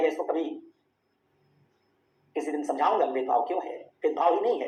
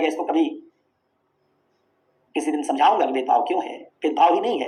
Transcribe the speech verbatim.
इसको कभी किसी दिन समझाऊंगा कि भेदभाव क्यों है। भेदभाव ही नहीं है,